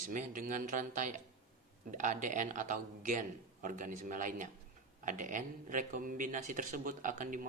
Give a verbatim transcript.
dengan rantai A D N atau gen organisme lainnya. A D N rekombinasi tersebut akan